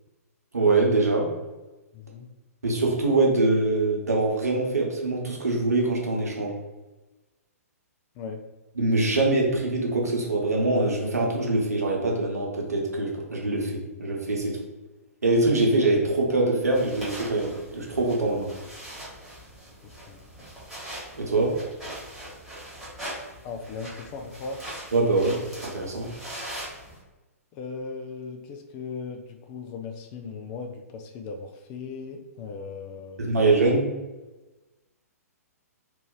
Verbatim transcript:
Ouais, déjà. Mais surtout, ouais, de, d'avoir vraiment fait absolument tout ce que je voulais quand j'étais en échange. Ouais. De ne jamais être privé de quoi que ce soit. Vraiment, euh, je veux faire un truc, je le fais. Genre, il n'y a pas de non, peut-être que je, je le fais. Je le fais, c'est tout. Il y a des trucs que j'ai fait, j'avais trop peur de faire, mais je les ai fait quand même. Je suis trop content maintenant. Ok. Et toi? Ah, on fait la même question à chaque fois. Ouais, bah ouais, c'est intéressant. Euh, qu'est-ce que, du coup, remercier mon moi du passé d'avoir fait? Euh, Mariage jeune?